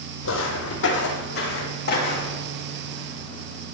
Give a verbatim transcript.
(no speech)